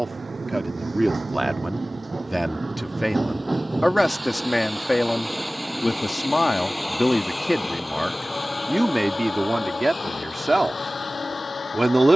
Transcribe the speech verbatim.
cut in the real Gladwin, than to Phelan. "Arrest this man, Phelan." With a smile, Billy the Kid remarked, "You may be the one to get them yourself." When the